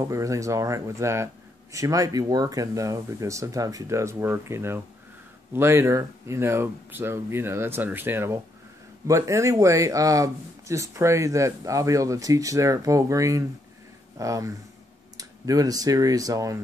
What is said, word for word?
Hope everything's alright with that. She might be working, though, because sometimes she does work, you know, later, you know, so, you know, that's understandable. But anyway, uh, just pray that I'll be able to teach there at Pole Green, um, doing a series on